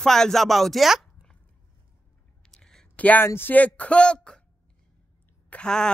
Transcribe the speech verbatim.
files about, yeah? Can say cook, car